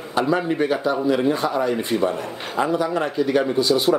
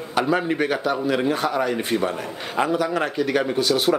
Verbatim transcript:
almam ni be ga ta ko ne nga khara ni fi bana an ta ngana ke diga mi ko sura